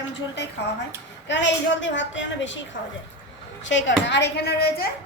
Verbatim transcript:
ঝোলটাই খাওয়া হয়, কারণ এই জল দিয়ে ভাতটা যেন বেশি খাওয়া যায় সেই কারণে। আর এখানে রয়েছে